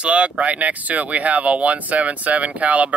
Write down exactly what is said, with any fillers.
Slug. Right next to it we have a one seventy-seven caliber